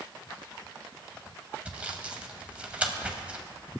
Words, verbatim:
(no speech)